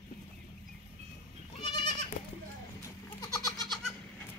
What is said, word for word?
(no speech)